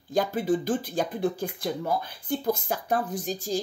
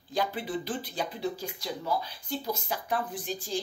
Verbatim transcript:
Il n'y a plus de doute, il n'y a plus de questionnement. Si pour certains, vous étiez